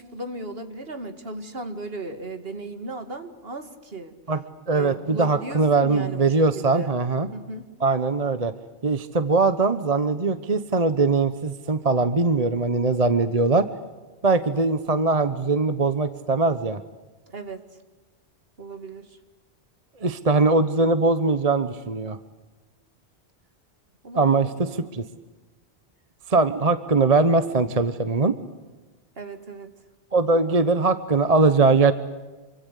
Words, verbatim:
bulamıyor olabilir ama çalışan böyle e, deneyimli adam az ki. Hak, evet, bir de hakkını ver, yani veriyorsan. Hı hı. Hı hı. Aynen öyle. Ya işte bu adam zannediyor ki sen o deneyimsizsin falan. Bilmiyorum hani ne zannediyorlar. Belki de insanlar hani düzenini bozmak istemez ya. Evet. Olabilir. İşte hani o düzeni bozmayacağını düşünüyor. Ama işte sürpriz. Sen hakkını vermezsen çalışanının, Evet evet. o da gelir hakkını alacağı yer